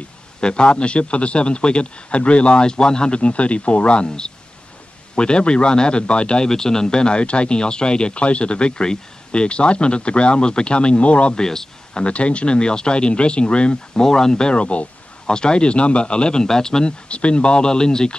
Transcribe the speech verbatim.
Their partnership for the seventh wicket had realised one hundred thirty-four runs. With every run added by Davidson and Benno taking Australia closer to victory, the excitement at the ground was becoming more obvious and the tension in the Australian dressing room more unbearable. Australia's number eleven batsman, spin bowler Lindsay